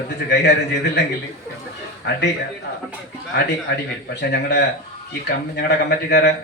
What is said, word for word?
ശ്രദ്ധിച്ച് കൈകാര്യം ചെയ്തില്ലെങ്കിൽ അടി അടി അടി വരും. പക്ഷെ ഞങ്ങളുടെ ഈ കമ്മ ഞങ്ങളുടെ കമ്മിറ്റിക്കാരെ